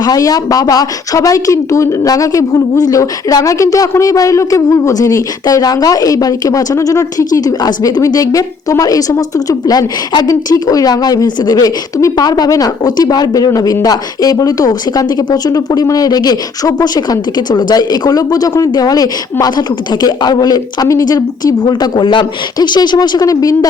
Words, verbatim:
ভাইয়া বাবা সবাই কিন্তু রাঙাকে ভুল বুঝলেও রাঙা কিন্তু এখন এই বাড়ির লোককে ভুল বোঝেনি। তাই রাঙা এই বাড়িকে বাঁচানোর জন্য ঠিকই তুমি আসবে, তুমি দেখবে তোমার এই সমস্ত কিছু প্ল্যান একদিন ঠিক ওই রাঙায় ভেসে দেবে, তুমি পার পাবে না, অতিবার বেরো না বিন্দা। এই বলি তো সেখান থেকে প্রচন্ড পরিমাণে রেগে সভ্য সেখান থেকে চলে যায়। একলব্য যখন দেওয়ালে মাথা ঠুকে থাকে আর বলে আমি নিজের কি ভুলটা করলাম। ঠিক সেই সময় সেখানে বিন্দা